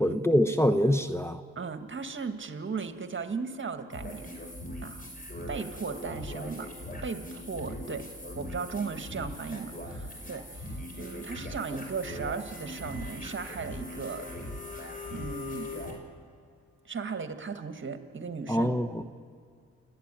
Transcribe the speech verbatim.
混沌少年时啊，嗯，它是植入了一个叫 incel 的概念的啊，被迫单身吧，被迫，对，我不知道中文是这样翻译吗？对，就是他是讲一个十二岁的少年杀害了一个，嗯，杀害了一个他同学，一个女生，哦，